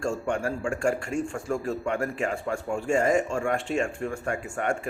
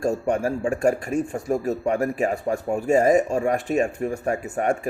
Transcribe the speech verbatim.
का उत्पादन बढ़कर खरीफ फसलों के उत्पादन के आसपास पहुंच गया है और राष्ट्रीय अर्थव्यवस्था के साथ